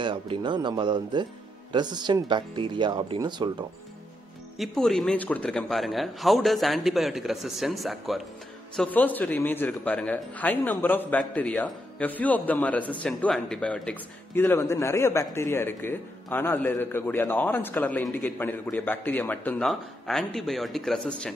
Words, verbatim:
அப்படின்னா நம்ம அதை வந்து ரெசிஸ்டன்ட் பாக்டீரியா அப்படின்னு சொல்றோம். இப்போ ஒரு இமேஜ் கொடுத்திருக்கேன் பாருங்க. How does antibiotic resistance occur? So first ஒரு இமேஜ் இருக்கு பாருங்க. High number of bacteria, a few of them are resistant to antibiotics. இதுல வந்து நிறைய பாக்டீரியா இருக்கு. ஆனா அதுல இருக்கக்கூடிய அந்த ஆரஞ்சு கலர்ல இண்டிகேட் பண்ணிருக்கக்கூடிய பாக்டீரியா மட்டும்தான் ஆன்டிபயோட்டிக் ரெசிஸ்டன்ட்.